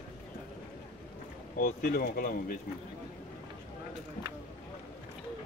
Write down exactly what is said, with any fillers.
O stile vom kalam beş mi?